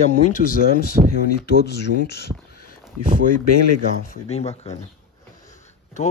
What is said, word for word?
Há muitos anos, reuni todos juntos e foi bem legal, foi bem bacana.